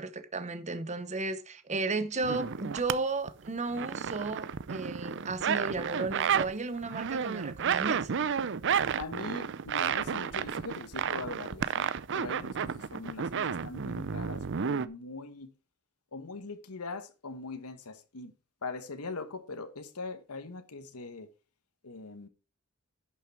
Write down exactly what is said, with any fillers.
perfectamente. Entonces, eh, de hecho, yo no uso el ácido hialurónico. ¿Hay alguna marca que me recomiendes? A mí, sí, sí, sí, sí, muy, o muy líquidas o muy densas. Y parecería loco, pero esta, hay una que es de... Eh,